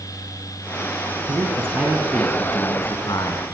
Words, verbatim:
Click the silent face icon as required.